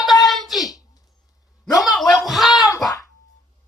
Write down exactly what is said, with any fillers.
bengi noma wekuhamba